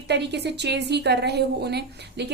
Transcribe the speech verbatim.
तरीके से चेज ही कर रहे हो उन्हें, लेकिन